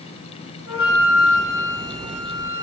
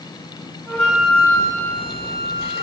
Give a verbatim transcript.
(no speech)